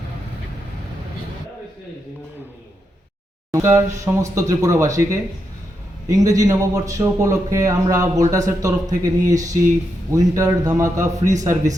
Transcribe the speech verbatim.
নমস্কার সমস্ত ত্রিপুরাবাসীকে। ইংরেজি নববর্ষ উপলক্ষে আমরা ভোল্টাসের তরফ থেকে নিয়ে এসেছি উইন্টার ধামাকা ফ্রি সার্ভিস।